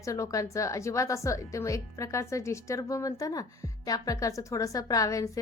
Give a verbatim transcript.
लोकांचं अजिबात असं एक प्रकारचं डिस्टर्ब म्हणतं ना, त्या प्रकारचं थोडंसं प्राव्यांचे